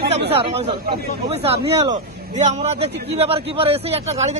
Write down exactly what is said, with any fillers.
officer নিয়ে এলো দিয়ে আমরা দেখছি কি ব্যাপার কি পরে এসে একটা গাড়ি